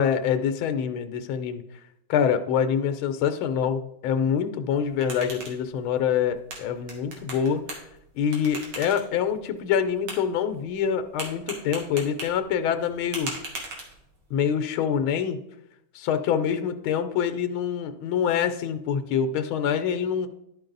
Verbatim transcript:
É, é desse anime, é desse anime. Cara, o anime é sensacional, é muito bom de verdade, a trilha sonora é, é muito boa. E é, é um tipo de anime que eu não via há muito tempo. Ele tem uma pegada meio, meio shounen, só que ao mesmo tempo ele não, não é assim, porque o personagem ele não,